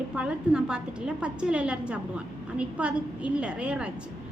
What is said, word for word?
பழத்தை நான் பார்த்துட்டு இல்லை, பச்சையில் எல்லாரும் சாப்பிடுவான். ஆனால் இப்போ அது இல்லை, ரேர் ஆச்சு.